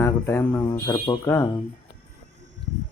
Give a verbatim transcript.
నాకు టైం సరిపోక